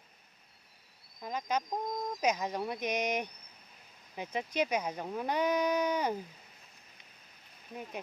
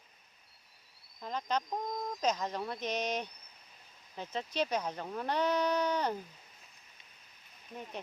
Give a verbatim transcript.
là cá bố bè hà giống nó gì, để cho chia bè hà giống nó nữa, này